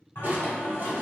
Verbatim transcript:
(no speech)